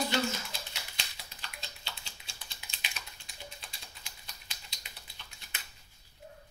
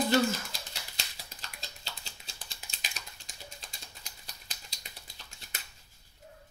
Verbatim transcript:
oldum.